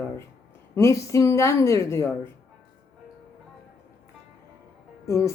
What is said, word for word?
Nefsimdendir diyor. İnsan